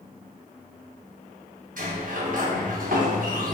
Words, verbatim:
(no speech)